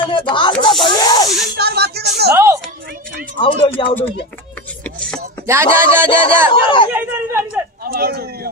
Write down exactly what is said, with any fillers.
भाग लो आउट हो गया आउट हो गया जा जा जा जा जा